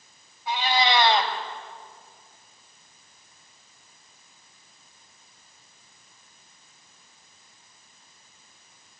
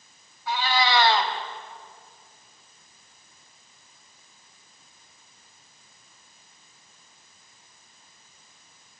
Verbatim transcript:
Hmm.